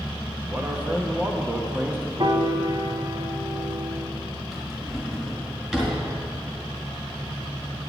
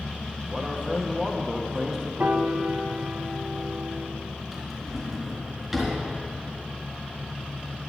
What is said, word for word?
What our friend Waterloo claims to prove.